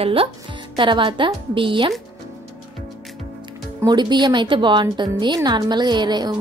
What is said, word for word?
తర్వాత బియ్యం, ముడి బియ్యం అయితే బాగుంటుంది. నార్మల్గా